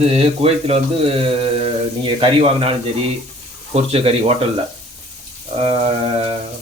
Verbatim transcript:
இது குவைத்தில் வந்து நீங்கள் கறி வாங்கினாலும் சரி, பொரிச்ச கறி ஹோட்டலில்